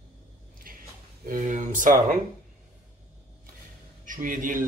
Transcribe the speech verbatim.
مسارن شويه ديال